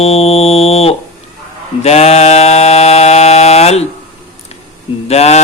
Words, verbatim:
دال دال